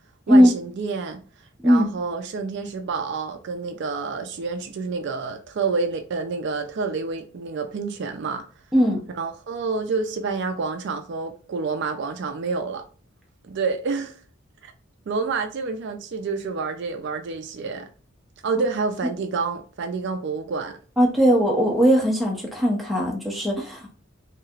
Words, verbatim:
万神殿，然嗯后圣天使堡跟那个许愿池，就是那个特维雷呃那个特雷维那个喷泉嘛，嗯，然后就西班牙广场和古罗马广场没有了。对，罗马基本上去就是玩这玩这些。哦，对，还有梵蒂冈，梵蒂冈博物馆。啊，对，我我我也很想去看看，就是